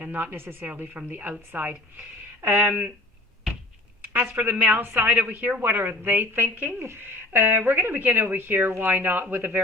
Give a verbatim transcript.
and not necessarily from the outside. Um, as for the male side over here, what are they thinking? Uh, we're going to begin over here, why not, with a very